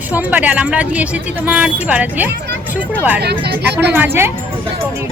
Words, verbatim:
সোমবারে, আর আমরা আজকে এসেছি তোমার কি বার, আজকে শুক্রবার, এখনো মাঝে